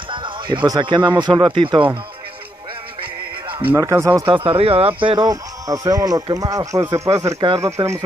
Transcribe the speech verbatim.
Y pues aquí andamos un ratito. No alcanzamos hasta arriba, ¿verdad? Pero hacemos lo que más pues se puede acercar. No tenemos